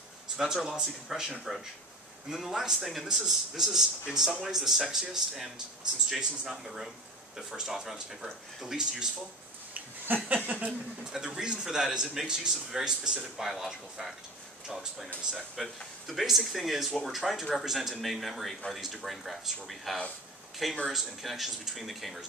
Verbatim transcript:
So that's our lossy compression approach. And then the last thing, and this is, this is in some ways the sexiest, and since Jason's not in the room, the first author on this paper, the least useful. And the reason for that is it makes use of a very specific biological fact, which I'll explain in a sec. But the basic thing is what we're trying to represent in main memory are these de Bruijn graphs, where we have k-mers and connections between the k-mers,